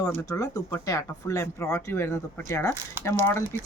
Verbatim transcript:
വന്നിട്ടുള്ള ദുപ്പട്ടയാട്ടോ. Full embroidery വരുന്ന ദുപ്പട്ടയാണ്. ഞാൻ മോഡൽ പിക്സ്